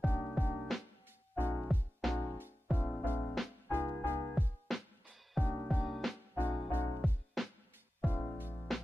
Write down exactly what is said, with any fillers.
(no speech)